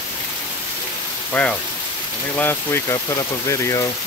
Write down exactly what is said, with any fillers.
Wow, only last week I put up a video